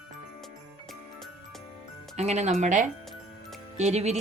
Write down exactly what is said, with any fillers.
അങ്ങനെ നമ്മുടെ എരിവിരി